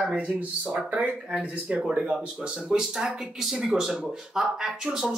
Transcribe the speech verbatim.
amazing short trick and जिसके according आप इस क्वेश्चन को, इस टाइप के किसी भी क्वेश्चन को आप एक्चुअल